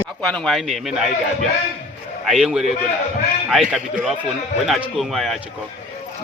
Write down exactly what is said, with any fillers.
akwa na nwaanyị na-eme na anyị ga-abịa anyị nwere ego na anyị ka bidoro ọfụ wee na-achịkọ onwe anyị achịkọ